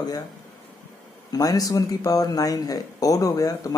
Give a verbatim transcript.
हो गया, minus one की पावर नाइन है, ओड हो गया तो